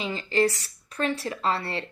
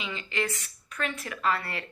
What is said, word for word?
is printed on it